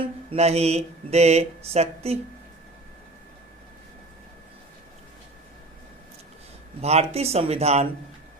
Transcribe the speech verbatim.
नहीं दे सकती। भारतीय संविधान